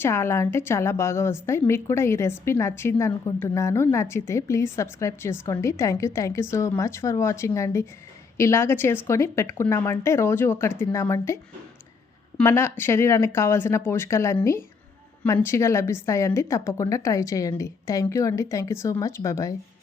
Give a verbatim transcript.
చాలా అంటే చాలా బాగా వస్తాయి. మీకు కూడా ఈ రెసిపీ నచ్చింది అనుకుంటున్నాను. నచ్చితే ప్లీజ్ సబ్స్క్రైబ్ చేసుకోండి. Thank you thank you so much for watching అండి. ఇలాగ చేసుకొని పెట్టుకున్నామంటే రోజు ఒకటి తిన్నామంటే మన శరీరానికి కావాల్సిన పోషకాలన్నీ మంచిగా లభిస్తాయండి. తప్పకుండా ట్రై చేయండి. థ్యాంక్ యూ అండి. Thank you so much. Bye bye.